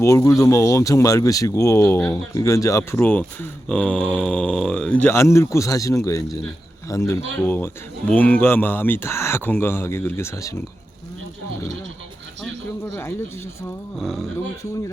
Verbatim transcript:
얼굴도 뭐 엄청 맑으시고, 그러니까 이제 앞으로 어 이제 안 늙고 사시는 거예요. 이제는 안 늙고 몸과 마음이 다 건강하게 그렇게 사시는 거. 음. 어, 그런 거를 알려주셔서 어. 너무 좋은 일.